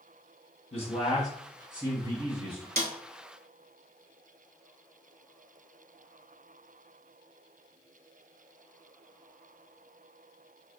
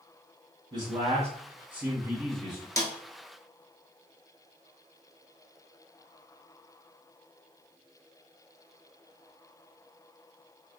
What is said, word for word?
This last seemed the easiest.